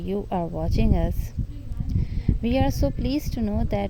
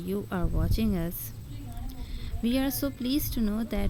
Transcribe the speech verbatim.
You are watching us. We are so pleased to know that